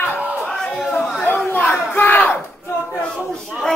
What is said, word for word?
Oh my God!